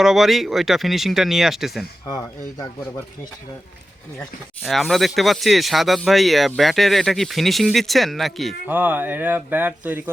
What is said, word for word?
বরাবরই ওইটা ফিনিশিংটা নিয়ে আসতেছেন। হ্যাঁ এই দাগ বরাবর ফিনিশিংটা নিয়ে আসতেছেন। আমরা দেখতে পাচ্ছি সাদাত ভাই ব্যাটের এটা কি ফিনিশিং দিচ্ছেন নাকি? হ্যাঁ এটা ব্যাট তৈরি